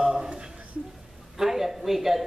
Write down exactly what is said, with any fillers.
Uh, we got, we got